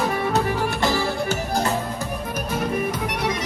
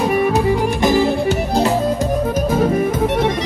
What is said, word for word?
(no speech)